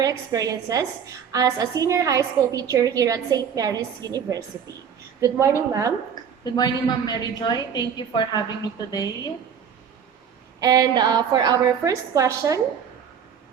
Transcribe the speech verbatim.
experiences as a senior high school teacher here at Saint Mary's University. Good morning, ma'am. Good morning, Ma'am Mary Joy. Thank you for having me today. And uh, for our first question,